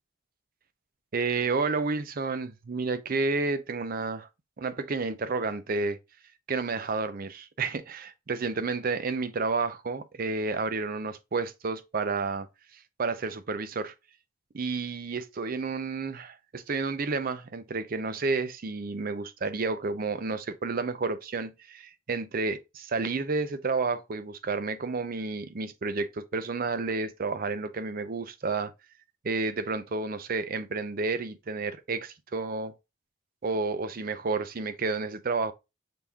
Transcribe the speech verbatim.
Eh, hola Wilson, mira que tengo una, una pequeña interrogante que no me deja dormir. Recientemente en mi trabajo eh, abrieron unos puestos para, para ser supervisor y estoy en un, estoy en un dilema entre que no sé si me gustaría o que como no sé cuál es la mejor opción entre salir de ese trabajo y buscarme como mi, mis proyectos personales, trabajar en lo que a mí me gusta, eh, de pronto, no sé, emprender y tener éxito, o, o si mejor, si me quedo en ese trabajo.